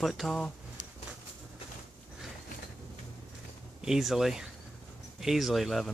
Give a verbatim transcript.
foot tall. Easily, easily eleven